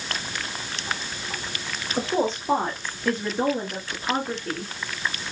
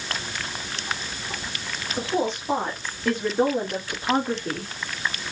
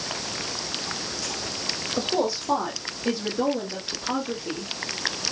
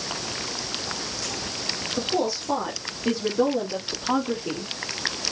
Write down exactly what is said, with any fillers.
A whole spot is redolent of topography.